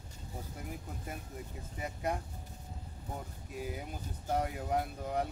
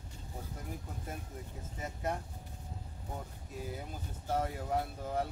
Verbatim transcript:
pues estoy muy contento de que esté acá porque hemos estado llevando algo